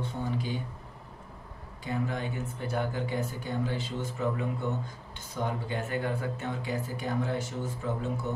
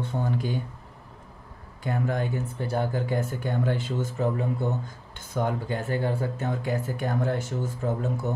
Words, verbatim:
phone की camera icons पे जाकर कैसे कैमरा इश्यूज़ प्रॉब्लम को सॉल्व कैसे कर सकते हैं और कैसे कैमरा इश्यूज़ प्रॉब्लम को